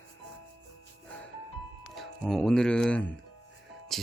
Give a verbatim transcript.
어, 오늘은